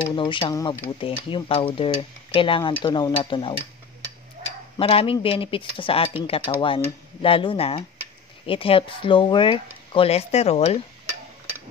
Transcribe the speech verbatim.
tunaw siyang mabuti, yung powder. Kailangan tunaw na tunaw. Maraming benefits to sa ating katawan, lalo na it helps lower cholesterol,